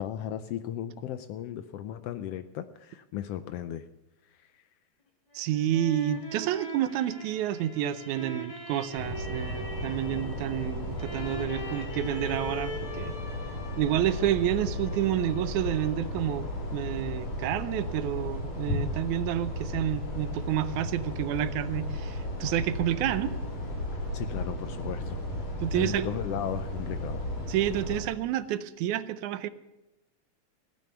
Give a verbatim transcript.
Trabajar así con un corazón de forma tan directa me sorprende. Sí, ya sabes cómo están mis tías. Mis tías venden cosas, eh, están vendiendo, están tratando de ver cómo qué vender ahora, porque igual le fue bien en su último negocio de vender como eh, carne, pero eh, están viendo algo que sea un, un poco más fácil, porque igual la carne, tú sabes que es complicada, ¿no? Sí, claro, por supuesto. ¿Tú tienes, En al- todos lados es complicado. sí, ¿tú tienes alguna de tus tías que trabaje?